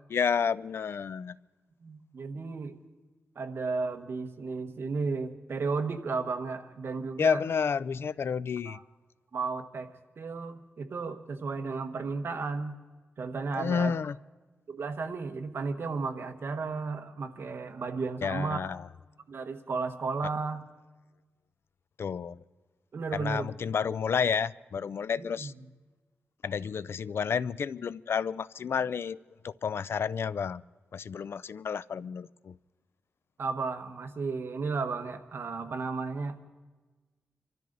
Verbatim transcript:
Ya benar. Jadi ada bisnis ini periodik lah Bang ya, dan juga ya benar, bisnisnya periodik. Mau tekstil itu sesuai dengan permintaan. Contohnya hmm. ada tujuh belasan nih, jadi panitia mau pakai acara, pakai baju yang ya. sama dari sekolah-sekolah. Tuh. Bener, Karena bener. mungkin baru mulai ya, baru mulai terus hmm. ada juga kesibukan lain, mungkin belum terlalu maksimal nih untuk pemasarannya Bang. Masih belum maksimal lah kalau menurutku. Apa masih inilah Bang ya, uh, apa namanya?